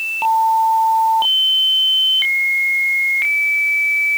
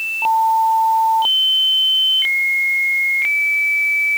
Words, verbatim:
(no speech)